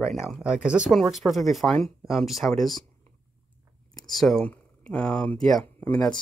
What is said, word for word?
right now, because uh, this one works perfectly fine, um, just how it is. So, um, yeah, I mean, that's